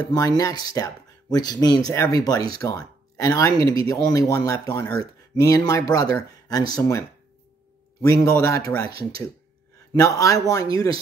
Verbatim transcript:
my next step, which means everybody's gone. And I'm going to be the only one left on earth. Me and my brother and some women. We can go that direction too. Now, I want you to